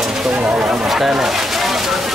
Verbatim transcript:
ตรงล้อล้อเหมือนแต้เลย